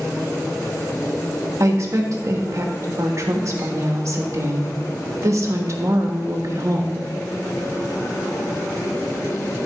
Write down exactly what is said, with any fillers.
I expect the impact of our trucks by now, said Dan. This time tomorrow we'll get home.